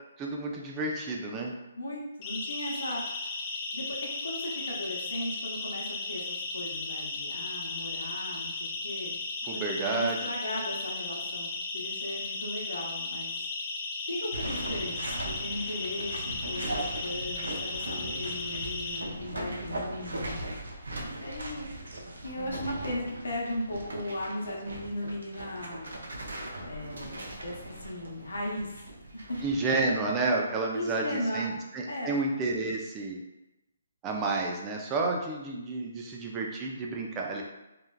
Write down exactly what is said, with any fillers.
tudo muito divertido, né? Muito, não tinha essa depo é que quando você fica adolescente, quando começa a ter essas coisas, né, de, ah, namorar, não sei o quê, acho que dá uma Puberdade. estragada essa relação, que poderia ser muito legal, mas fica um pouco diferente, não tem interesse, não tem relação daquele menino, não tem mais ninguém. Aí, eu acho uma pena que perde um pouco a amizade menina-menina, eh, assim, raiz. Ingênua, né, aquela amizade Ingênua, sem sem sem um é. interesse a mais, né, só de de de de se divertir, de brincar ali.